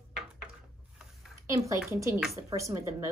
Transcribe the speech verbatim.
And play continues. The person with the most